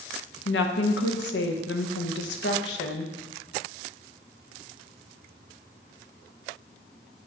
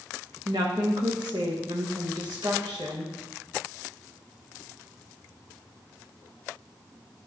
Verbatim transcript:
Nothing could save them from destruction.